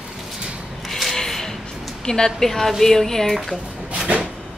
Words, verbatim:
Kinatihabi yung hair ko.